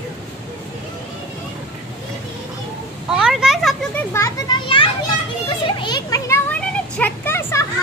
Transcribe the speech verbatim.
और गाइस आप लोग एक बात बताओ यार, इनको सिर्फ एक महीना हुआ, इन्होंने छत का ऐसा